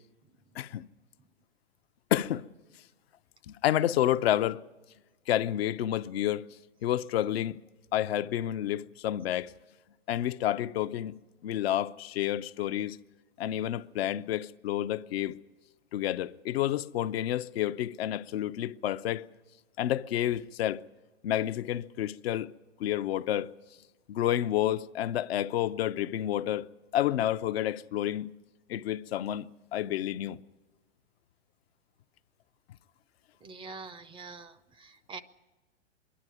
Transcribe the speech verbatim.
I met a solo traveler carrying way too much gear. He was struggling. I helped him lift some bags and we started talking. We laughed, shared stories, and even a plan to explore the cave together. It was a spontaneous, chaotic, and absolutely perfect. And the cave itself, magnificent crystal clear water, glowing walls, and the echo of the dripping water. I would never forget exploring it with someone I barely knew. Yeah, yeah.